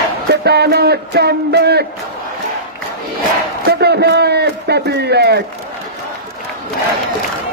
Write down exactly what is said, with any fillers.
চটানো চামবে ছোট ভাই দাবি এক